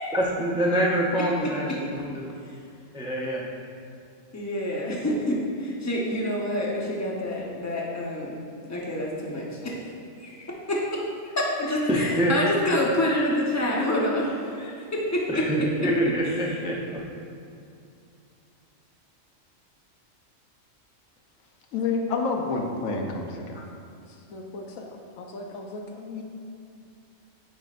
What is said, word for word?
That's the name of the poem. Yeah, yeah. Yeah. She, you know what? She got that, that, um, okay, that's too much. just, I'm just gonna put it in the chat, hold on. I love when the plan comes together. It works out. I was like, I was like, I mean,